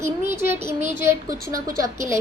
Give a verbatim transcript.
immediate immediate कुछ ना कुछ आपकी लाइफ